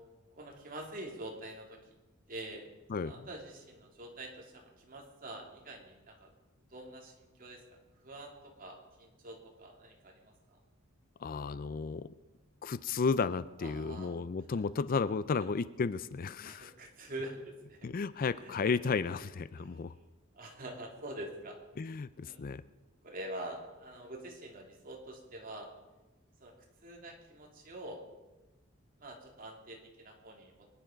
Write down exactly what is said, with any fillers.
この気まずい状態の時って、その、はい。あなた自身の状態としては、気まずさ以外になんか、どんな心境ですか？不安とか緊張とか何かありますか？あの、苦痛だなっていう、もう、ああ。もう、ともたただもうただもう一点ですね。苦痛なんですね。早く帰りたいなみたいな、もう。そうですか。ですね。これは、あの、ご自身の理想としては、その苦痛な気持ちを、まあ、ちょっと安定的な方にも